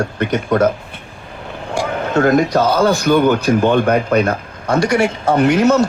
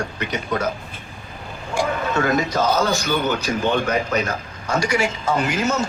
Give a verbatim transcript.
wicket కూడా చూడండి చాలా స్లోగా వచ్చింది బాల్ బ్యాట్ పైన, అందుకని ఆ మినిమం